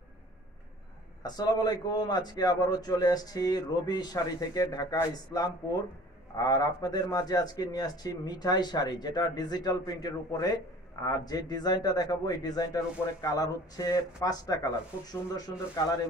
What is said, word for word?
আসসালামু আলাইকুম। আজকে আবারও চলে আসছি রবি শাড়ি থেকে, ঢাকা ইসলামপুর। আর আপনাদের মাঝে আজকে নিয়ে আসছি মিঠাই শাড়ি, যেটা ডিজিটাল প্রিন্টের উপরে। আর যে ডিজাইনটা দেখাবো এই ডিজাইনটার উপরে কালার হচ্ছে পাঁচটা কালার, খুব সুন্দর সুন্দর কালার